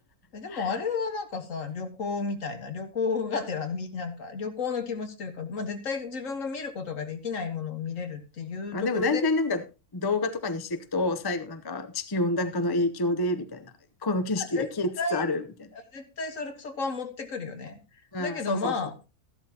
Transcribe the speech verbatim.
えでもあれはなんかさ、旅行みたいな、旅行がてらみ、なんか旅行の気持ちというか、まあ絶対自分が見ることができないものを見れるっていうあ、でもところで、大体なんか動画とかにしていくと、最後なんか地球温暖化の影響で、みたいな。この景まあ色が絶消えつつあ対、る、みたいな。絶対それ、そこは持ってくるよね。だうん、けどそうそうそまあ、う。